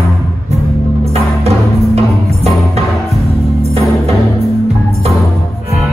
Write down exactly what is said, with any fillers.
(no speech)